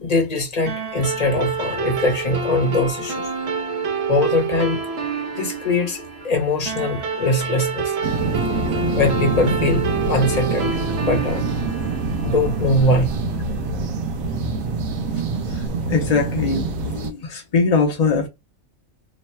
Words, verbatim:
They distract instead of uh, reflecting on those issues. Over the time, this creates emotional restlessness where people feel unsettled but uh, don't know why. Exactly. Speed also